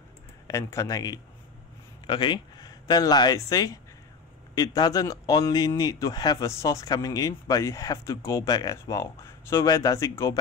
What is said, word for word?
and connect it. Okay, then like I say, it doesn't only need to have a source coming in, but it have to go back as well. So where does it go back?